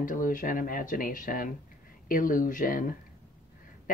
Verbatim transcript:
delusion, imagination, illusion.